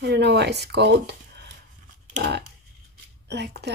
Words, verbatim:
I don't know why it's called, but like that.